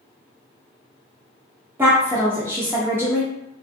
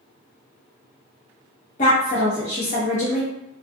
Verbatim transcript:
That settles it, she said rigidly.